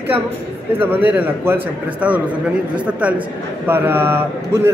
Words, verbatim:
Es la manera en la cual se han prestado los organismos estatales para vulnerar